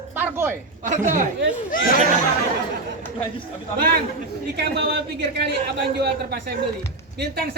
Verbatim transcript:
Pargoy. Pargoy. Bang, jika bawa pikir kali abang jual terpaksa beli. Bintang